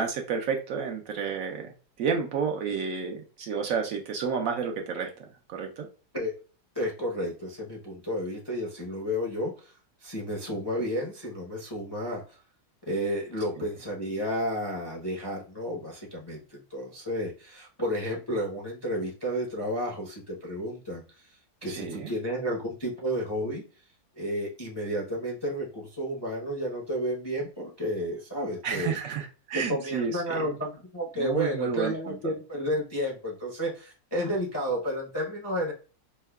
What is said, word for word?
balance perfecto entre tiempo y, si, o sea, si te suma más de lo que te resta, ¿correcto? Eh, es correcto, ese es mi punto de vista y así lo veo yo. Si me suma bien, si no me suma, eh, lo Sí, pensaría dejar, ¿no? Básicamente. Entonces, por ejemplo, en una entrevista de trabajo, si te preguntan que si tú sí, tienes algún tipo de hobby, eh, inmediatamente en recursos humanos ya no te ven bien porque, ¿sabes? Te, te sí, comienzan a sí. notar como que, Muy, bueno, muy este buen no quiere punto. perder tiempo. Entonces, es delicado, pero en términos generales,